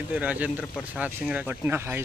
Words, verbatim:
Rajendra Prasad Singh Patna high